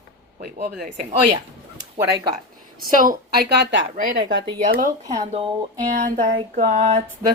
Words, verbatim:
wait, what was I saying? Oh yeah, what I got. So I got that, right? I got the yellow candle and I got the